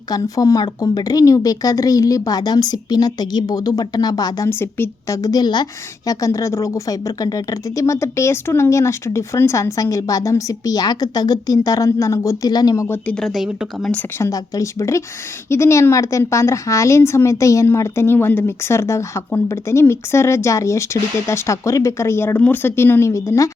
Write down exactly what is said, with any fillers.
Confirm ಮಾಡ್ಕೊಂಬಿಡ್ರಿ. ನೀವು ಬೇಕಾದರೆ ಇಲ್ಲಿ ಬಾದಾಮ್ ಸಿಪ್ಪಿನ ತೆಗಿಬೋದು, ಬಟ್ ನಾ ಬಾದಾಮ್ ಸಿಪ್ಪಿ ತೆಗ್ದಿಲ್ಲ, ಯಾಕಂದ್ರೆ ಅದ್ರೊಳಗೂ ಫೈಬರ್ ಕಂಟೆಂಟ್ ಇರ್ತೈತಿ ಮತ್ತು ಟೇಸ್ಟು ನನಗೇನು ಅಷ್ಟು ಡಿಫ್ರೆನ್ಸ್ ಅನ್ಸಂಗಿಲ್ಲ. ಬಾದಾಮ್ ಸಿಪ್ಪಿ ಯಾಕೆ ತೆಗೆದು ತಿಂತಾರಂತ ನನಗೆ ಗೊತ್ತಿಲ್ಲ, ನಿಮಗೆ ಗೊತ್ತಿದ್ರೆ ದಯವಿಟ್ಟು ಕಮೆಂಟ್ ಸೆಕ್ಷನ್ದಾಗ ತಿಳಿಸ್ಬಿಡ್ರಿ. ಇದನ್ನ ಏನು ಮಾಡ್ತೇನಪ್ಪ ಅಂದ್ರೆ ಹಾಲಿನ ಸಮೇತ ಏನು ಮಾಡ್ತೇನೆ, ಒಂದು ಮಿಕ್ಸರ್ದಾಗ ಹಾಕೊಂಡು ಬಿಡ್ತೇನೆ. ಮಿಕ್ಸರ್ ಜಾರ್ ಎಷ್ಟು ಹಿಡಿತೈತೆ ಅಷ್ಟು ಹಾಕೋರಿ, ಬೇಕಾದ್ರೆ ಎರಡು ಮೂರು ಸತಿನೂ ನೀವು ಇದನ್ನು